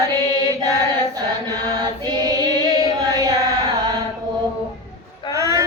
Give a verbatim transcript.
दर्शन सेवया को